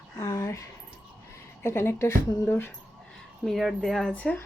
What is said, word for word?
আর এখানে একটা সুন্দর মিরর দেওয়া আছে।